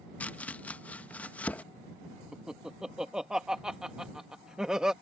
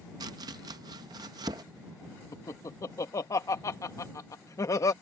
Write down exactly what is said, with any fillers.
(no speech)